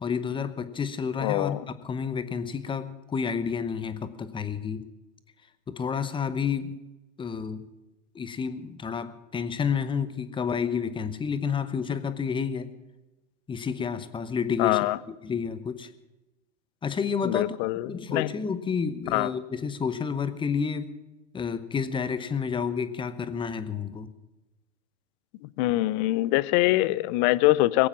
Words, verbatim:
और ये दो हज़ार पच्चीस चल रहा है और ओ। अपकमिंग वैकेंसी का कोई आइडिया नहीं है कब तक आएगी। तो थोड़ा सा अभी अ, इसी थोड़ा टेंशन में हूँ कि कब आएगी वैकेंसी, लेकिन हाँ फ्यूचर का तो यही है, इसी के आसपास लिटिगेशन हाँ देख लिया कुछ। अच्छा ये बताओ, तो बिल्कुल। कुछ नहीं। सोचे हो कि हाँ अ, जैसे सोशल वर्क के लिए अ, किस डायरेक्शन में जाओगे, क्या करना है तुमको? हम्म जैसे मैं जो सोचा